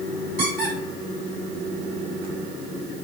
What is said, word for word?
(no speech)